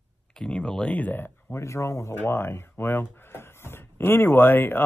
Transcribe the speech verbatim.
Can you believe that? What is wrong with Hawaii? Well, anyway... Uh,